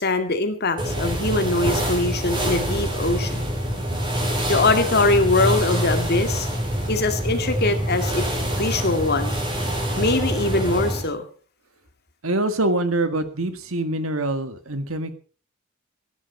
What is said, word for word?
understand the impacts of human noise pollution in a deep ocean. The auditory world of the abyss is as intricate as its visual one, maybe even more so. I also wonder about deep sea mineral and chemi-